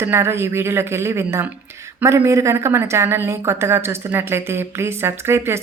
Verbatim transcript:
చెప్తున్నారో ఈ వీడియోలోకి వెళ్ళి విందాం. మరి మీరు కనుక మన ఛానల్ని కొత్తగా చూస్తున్నట్లయితే ప్లీజ్ సబ్స్క్రైబ్ చేసుకోండి.